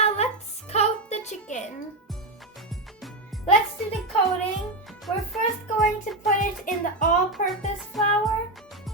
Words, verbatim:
Now let's coat the chicken. Let's do the coating. We're first going to put it in the all-purpose flour.